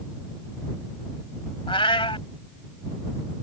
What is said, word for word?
Ah.